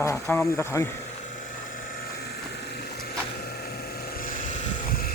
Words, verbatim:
아, 강합니다, 강이.